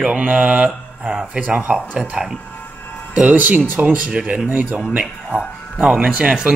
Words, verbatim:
内容呢啊非常好，在谈德性充实的人那种美啊。那我们现在分。